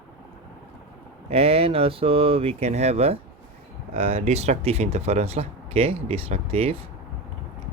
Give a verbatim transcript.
and also we can have a uh, destructive interference lah. Okay, destructive